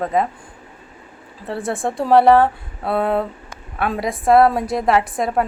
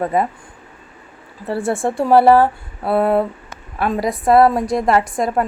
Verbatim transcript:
बघा. तर जसं तुम्हाला आमरसचा म्हणजे दाटसरपणा